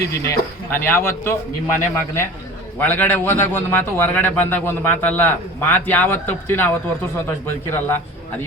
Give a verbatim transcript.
ಇದ್ದೀನಿ ನಾನು ಯಾವತ್ತು ನಿಮ್ಮ ಮನೆ ಮಗನೇ. ಒಳಗಡೆ ಹೋದಾಗ ಒಂದು ಮಾತು, ಹೊರಗಡೆ ಬಂದಾಗ ಒಂದು ಮಾತಲ್ಲ. ಮಾತು ಯಾವತ್ತು ತಪ್ತೀನಿ ಅವತ್ತು ಹೊರತು ಸಂತೋಷ ಬದುಕಿರಲ್ಲ.